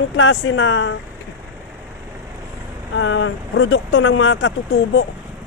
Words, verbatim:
Ang klase na uh, produkto ng mga katutubo